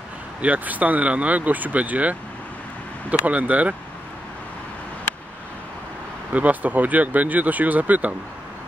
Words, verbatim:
Jak wstanę rano, gościu będzie, to Holender, chyba z to chodzi, jak będzie, to się go zapytam.